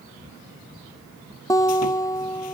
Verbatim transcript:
(no speech)